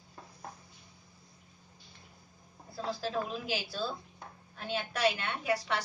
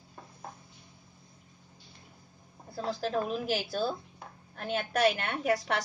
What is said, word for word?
असं मस्त ढवळून घ्यायचं. आणि आता आहे ना गॅस फास्ट